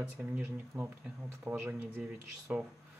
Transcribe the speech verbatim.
нижней кнопки вот в положении девять часов.